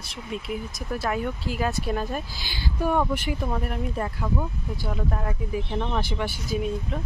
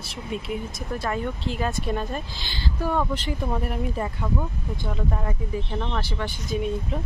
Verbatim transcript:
সব বিক্রি হচ্ছে। তো যাই হোক কী গাছ কেনা যায় তো অবশ্যই তোমাদের আমি দেখাবো। তো চলো তার আগে দেখে নাও আশেপাশের জিনিসগুলো।